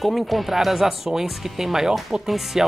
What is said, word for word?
como encontrar as ações que têm maior potencial